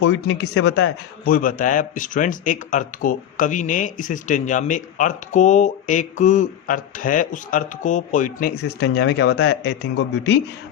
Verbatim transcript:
Poet ने किससे बताया? वही बताया स्टूडेंट्स एक अर्थ को। कवि ने इस स्टेंजा में अर्थ को, एक अर्थ है उस अर्थ को पोइट ने इस स्टेंजा में क्या बताया? A thing of beauty